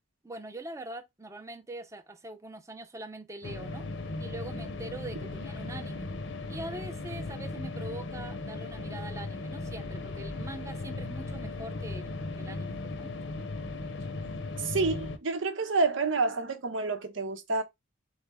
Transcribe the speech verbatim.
Bueno, yo la verdad, normalmente, o sea, hace algunos años solamente leo, ¿no? Y luego me entero de que tenían un anime. Y a veces, a veces me provoca darle una mirada al anime, no siempre, porque el manga siempre es mucho mejor que, que el anime, pues, ¿no? Sí, yo creo que eso depende bastante como de lo que te gusta